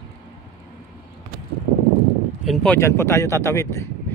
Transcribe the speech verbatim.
Yun po, dyan po tayo tatawid.